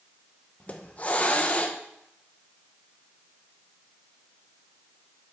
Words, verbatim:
(no speech)